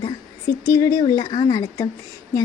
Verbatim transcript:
സിറ്റിയിലൂടെയുള്ള ആ നടത്തം